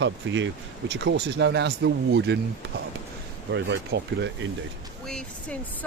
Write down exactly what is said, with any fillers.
pub for you, which of course is known as the Wooden Pub. Very, very popular indeed. We've seen so